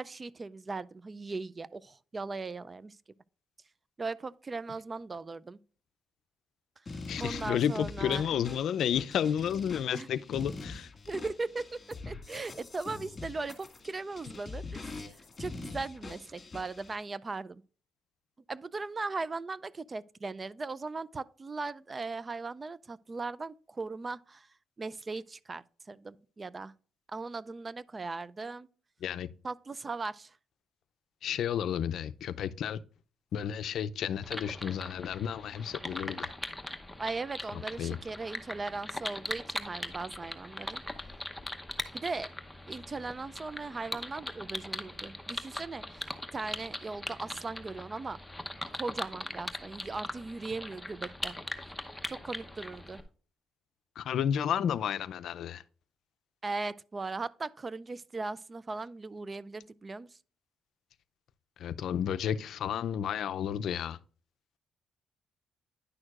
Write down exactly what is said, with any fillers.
Her şeyi temizlerdim. Yiye yiye. Oh, yalaya yalaya mis gibi. Lollipop küreme uzmanı da olurdum. Ondan Lollipop sonra... küreme uzmanı ne? İyi aldınız mı bir meslek kolu? e tamam işte lollipop küreme uzmanı. Çok güzel bir meslek bu arada. Ben yapardım. E, bu durumda hayvanlar da kötü etkilenirdi. O zaman tatlılar e, hayvanları tatlılardan koruma mesleği çıkartırdım ya da onun adını da ne koyardım? Yani tatlı savar. Şey olurdu bir de köpekler böyle şey cennete düştüm zannederdi ama hepsi ölürdü. Ay evet onların şekere intoleransı olduğu için bazı hayvanların. Bir de intoleransı olmayan hayvanlar da obez olurdu. Düşünsene bir tane yolda aslan görüyorsun ama kocaman bir aslan. Artık yürüyemiyor göbekten. Çok komik dururdu. Karıncalar da bayram ederdi. Evet bu ara. Hatta karınca istilasına falan bile uğrayabilirdik biliyor musun? Evet o böcek falan bayağı olurdu ya.